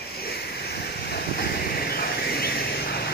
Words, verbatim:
(no speech)